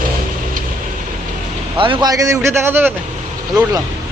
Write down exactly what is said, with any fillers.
আমি কয়েকদিন উঠে দেখা যাবে না, তাহলে উঠলাম।